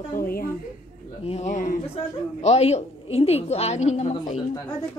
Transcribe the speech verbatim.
Oh, yan. Yeah. Oh, yung, hindi ko anihin naman kayo.